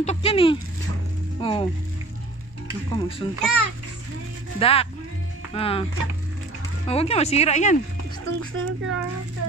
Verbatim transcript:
Suntok yan eh. Oh. Naku, magsuntok. Duck. Ah. Oh, huwag niya masira yan. Gustong gusto nyo sila.